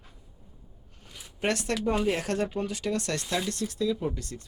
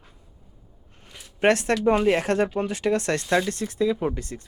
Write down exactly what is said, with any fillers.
Price থাকবে only এক হাজার পঞ্চাশ টাকা, সাইজ থার্টি সিক্স থেকে ফোরটি সিক্স।